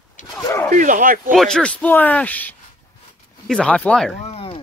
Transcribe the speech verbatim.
He's a high flyer. Butcher Splash! He's a high flyer.